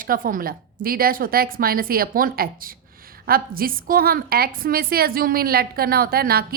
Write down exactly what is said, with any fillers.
का formula, D dash होता है एक्स माइनस ए अपॉन एच। अब जिसको हम एक्स में से अज्यूम मीन लेट करना होता है, ना कि